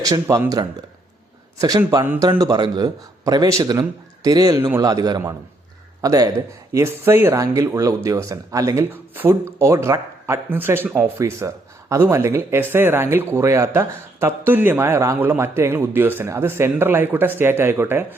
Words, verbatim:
Section പന്ത്രണ്ട് section പന്ത്രണ്ട് പറയുന്നത് പ്രവേശത്തിനും തിരയലിനുമുള്ള അധികാരമാണ്. അതായത് എസ് ഐ റാങ്കിൽ ഉള്ള ഉദ്യോഗസ്ഥൻ അല്ലെങ്കിൽ food or drug administration officer, അതും അല്ലെങ്കിൽ എസ് ഐ റാങ്കിൽ കുറയാത്ത തത്തുല്യമായ റാങ്കുള്ള മറ്റേതെങ്കിലും ഉദ്യോഗസ്ഥന്, അത് സെൻട്രൽ ആയിക്കോട്ടെ സ്റ്റേറ്റ് ആയിക്കോട്ടെ,